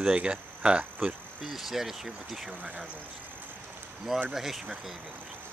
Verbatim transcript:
Dəqiqə. Hə, buyur. Biz istəyirik ki, bu diş yolları həll olsun. Müharibə heç kimə xeyir verir.